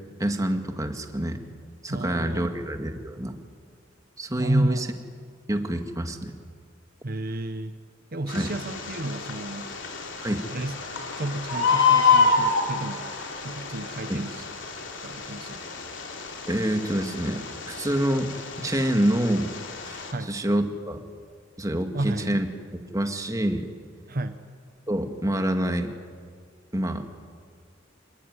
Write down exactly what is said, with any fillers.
屋さんとかですかね、魚料理が出るような、そういうお店よく行きますね。へえ。え、お寿はい。司屋さんっていうのは、その、はい。あれですか、ちょっとちゃんとしたお店なんですか、それとも、なんか普通に回はい。転寿司とか行きます？えーとですね、普通のチェーンのはい。スシローとか、そういう大きいチェーンはい。も行きますし、はい。と回らない、まあ、